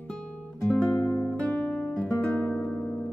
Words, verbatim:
(no speech)